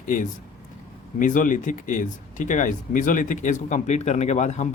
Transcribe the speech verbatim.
As, Mesolithic as. ठीक है guys, Mesolithic as को कंप्लीट करने के बाद हम